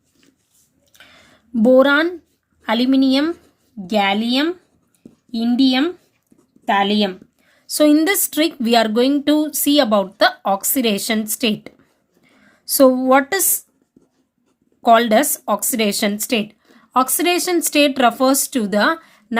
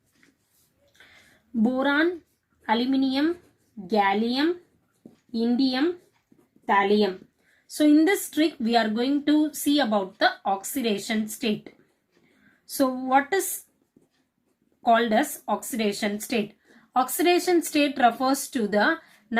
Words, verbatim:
Boron, aluminium, gallium, indium, thallium. So in this trick we are going to see about the oxidation state. So what is called as oxidation state? Oxidation state refers to the